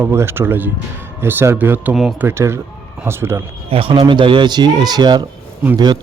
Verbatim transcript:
Gastrology, এশিয়ার বৃহত্তম পেটের হসপিটাল। এখন আমি দাঁড়িয়ে আছি এশিয়ার বৃহত্তম